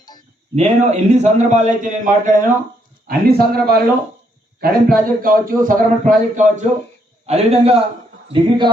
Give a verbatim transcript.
నేను ఎన్ని సందర్భాల్లో అయితే నేను మాట్లాడానో అన్ని సందర్భాల్లో కడెం ప్రాజెక్ట్ కావచ్చు, సదరమట్ ప్రాజెక్ట్ కావచ్చు, అదేవిధంగా డిగ్రీ